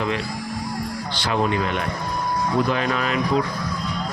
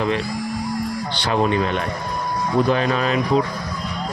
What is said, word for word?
শ্রাবণী মেলায় উদয়নারায়ণপুর